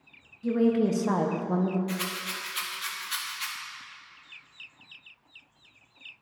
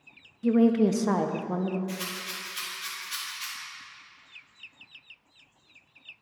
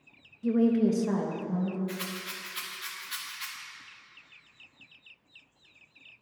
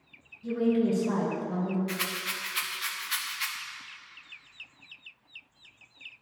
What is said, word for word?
He waved me aside with one look.